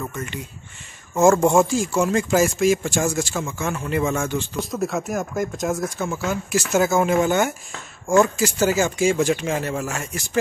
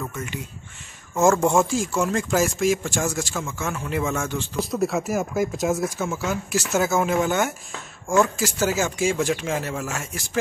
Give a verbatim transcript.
Locality और बहुत ही economic price पे ये पचास गज का मकान होने वाला है दोस्तों। दोस्तों दिखाते हैं आपका ये पचास गज का मकान किस तरह का होने वाला है और किस तरह के आपके बजट में आने वाला है। इस पे